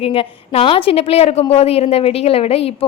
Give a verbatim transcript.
நான் சின்ன பிள்ளையா இருக்கும்போது இருந்த வெடிகளை விட இப்போ